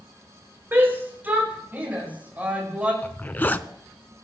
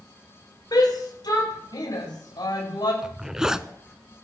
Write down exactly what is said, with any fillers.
Mister Penis, I'd love...